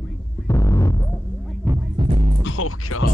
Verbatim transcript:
Oh god.